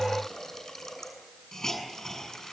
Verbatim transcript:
(no speech)